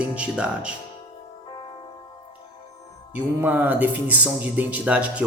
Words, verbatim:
identidade. E uma definição de identidade que eu